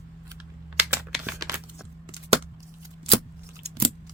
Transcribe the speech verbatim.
(no speech)